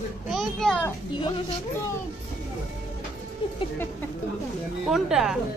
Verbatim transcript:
কোনটা